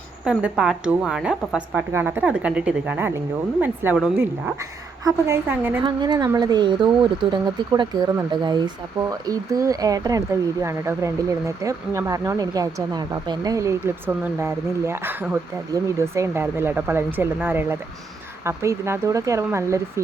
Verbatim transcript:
അപ്പോൾ നമ്മുടെ part two ആണ്. അപ്പോൾ ഫസ്റ്റ് പാർട്ട് കാണാത്തവർ അത് കണ്ടിട്ട് ഇത് കാണാം, അല്ലെങ്കിൽ ഒന്നും മനസ്സിലാവണമെന്നില്ല. അപ്പോൾ ഗൈസ് അങ്ങനെ അങ്ങനെ നമ്മളത് ഏതോ ഒരു തുരങ്കത്തിൽ കൂടെ കയറുന്നുണ്ട് ഗൈസ്. അപ്പോൾ ഇത് ഏട്ടനെടുത്ത വീഡിയോ ആണ് കേട്ടോ, ഫ്രണ്ടിലിരുന്നിട്ട് ഞാൻ പറഞ്ഞുകൊണ്ട് എനിക്ക് അയച്ചു തന്നാണ് കേട്ടോ. അപ്പോൾ എൻ്റെ കയ്യിൽ ഈ ക്ലിപ്സ് ഒന്നും ഉണ്ടായിരുന്നില്ല, ഒത്തിരി അധികം വീഡിയോസേ ഉണ്ടായിരുന്നില്ല കേട്ടോ പളനി ചെല്ലുന്ന വരെയുള്ളത്. അപ്പോൾ ഇതിനകത്തൂടെ കയറുമ്പോൾ നല്ലൊരു ഫീൽ